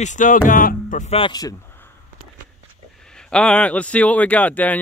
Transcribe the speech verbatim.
We still got perfection. All right, let's see what we got, Daniel.